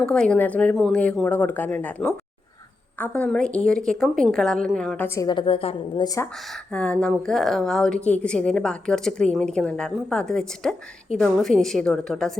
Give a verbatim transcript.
നമുക്ക് വൈകുന്നേരത്തിന് ഒരു മൂന്ന് കേക്കും കൂടെ കൊടുക്കാനുണ്ടായിരുന്നു. അപ്പോൾ നമ്മൾ ഈ ഒരു കേക്കും പിങ്ക് കളറിൽ തന്നെയാണ് കേട്ടോ ചെയ്തെടുത്തത്. കാരണം എന്താണെന്ന് വെച്ചാൽ നമുക്ക് ആ ഒരു കേക്ക് ചെയ്തതിൻ്റെ ബാക്കി കുറച്ച് ക്രീം ഇരിക്കുന്നുണ്ടായിരുന്നു. അപ്പോൾ അത് വെച്ചിട്ട് ഇതൊന്ന് ഫിനിഷ് ചെയ്ത് കൊടുത്തു കേട്ടോ.